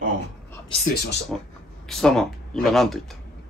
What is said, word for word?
ああ、失礼しました。貴様、今何と言った？